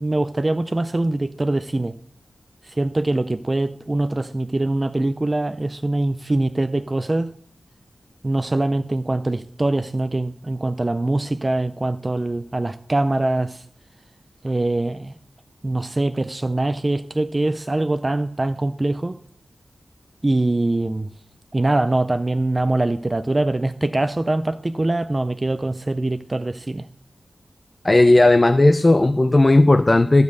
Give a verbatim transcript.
Me gustaría mucho más ser un director de cine. Siento que lo que puede uno transmitir en una película es una infinidad de cosas, no solamente en cuanto a la historia, sino que en, en cuanto a la música, en cuanto al- a las cámaras, eh, no sé, personajes. Creo que es algo tan, tan complejo. Y, y nada, no, también amo la literatura, pero en este caso tan particular, no, me quedo con ser director de cine. Hay allí, además de eso, un punto muy importante